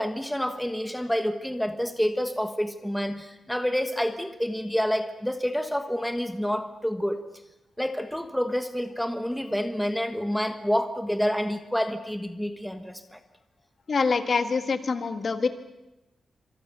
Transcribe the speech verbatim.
condition of a nation by looking at the status of its women. Nowadays I think in India, like, the status of women is not too good. Like, a true progress will come only when men and women walk together and equality, dignity and respect. Yeah, like as you said, some of the